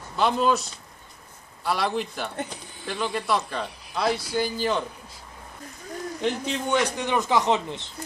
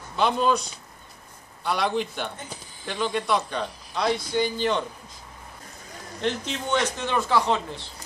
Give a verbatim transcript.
Vamos a la agüita. ¿Qué es lo que toca? ¡Ay, señor! El tibu este de los cajones.